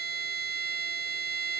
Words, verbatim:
(no speech)